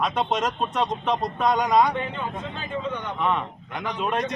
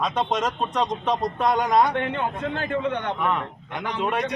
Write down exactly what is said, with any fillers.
आता परत कुठचा गुप्ता फुप्ता आला ना ऑप्शन नाही ठेवलं दादा, यांना जोडायची